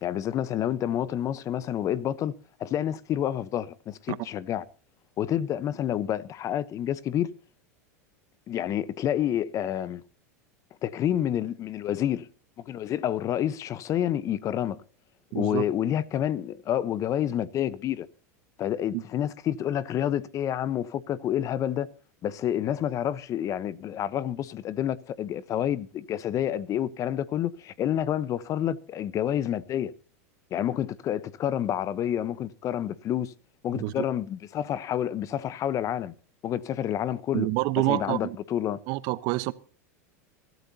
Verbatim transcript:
يعني بالذات مثلا لو انت مواطن مصري مثلا وبقيت بطل، هتلاقي ناس كتير واقفه في ظهرك، ناس كتير تشجعك. وتبدا مثلا لو بقى- حققت انجاز كبير، يعني تلاقي آم، تكريم من ال- من الوزير، ممكن الوزير او الرئيس شخصيا يكرمك. و- بالظبط. وليها كمان اه وجوائز ماديه كبيره. ففي ناس كتير تقول لك رياضه ايه يا عم وفكك وايه الهبل ده، بس الناس ما تعرفش يعني على الرغم، بص بتقدم لك فوائد جسديه قد ايه والكلام ده كله، الا انها كمان بتوفر لك جوائز ماديه. يعني ممكن تتك- تتكرم بعربيه، ممكن تتكرم بفلوس، ممكن بالظبط. تتكرم بسفر حول بسفر حول العالم، ممكن تسافر العالم كله وبرضه مثلا يبقى عندك نقطة بطوله. نقطة كويسة